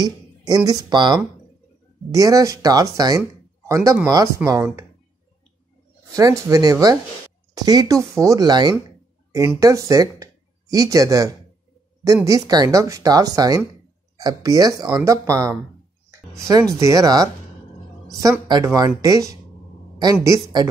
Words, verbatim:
In this palm, there are star signs on the Mars mount. Friends, whenever three to four lines intersect each other, then this kind of star sign appears on the palm. Friends, there are some advantage and disadvantage